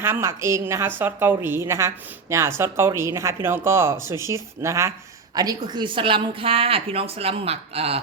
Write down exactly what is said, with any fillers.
นะคะหมักเองนะคะซอสเกาหลีนะคะเนี่ยซอสเกาหลีนะคะพี่น้องก็ซูชินะคะอันนี้ก็คือสลัมค่ะพี่น้องสลัมหมัก